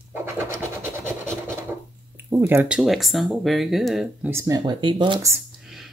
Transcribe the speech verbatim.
Ooh, we got a two X symbol. Very good. We spent, what, eight bucks?